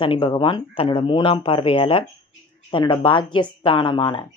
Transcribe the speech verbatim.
சனி பகவான் தன்னோட மூணாம் பார்வையால் தன்னோட பாக்கியஸ்தானமான